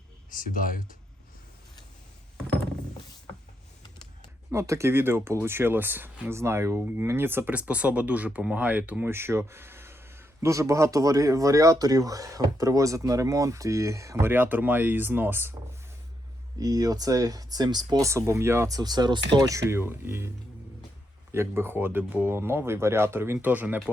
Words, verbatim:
сідають. Ну, таке відео вийшло, не знаю, мені ця приспособа дуже допомагає, тому що дуже багато варі... варіаторів привозять на ремонт і варіатор має ізнос. І оце, цим способом я це все розточую і якби ходить, бо новий варіатор, він теж не